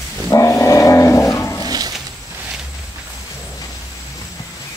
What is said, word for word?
(no speech)